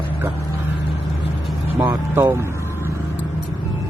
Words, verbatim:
กับหม้อต้ม